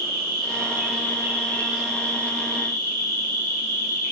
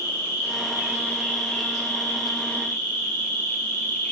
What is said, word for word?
(no speech)